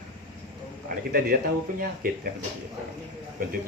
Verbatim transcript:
Karena kita tidak tahu penyakit kan, bentuknya